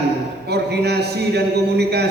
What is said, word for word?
koordinasi dan komunikasi